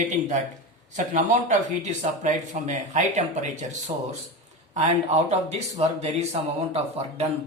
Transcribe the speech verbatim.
that certain amount of heat is applied from a high temperature source, and out of this work there is some amount of work done